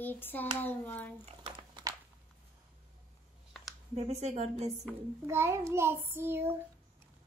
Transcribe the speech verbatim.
It's all I want. Baby, say God bless you. God bless you.